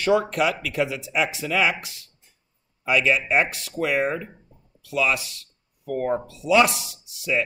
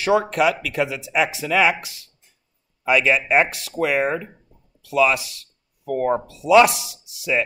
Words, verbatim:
shortcut, because it's x and x, I get x squared plus four plus six.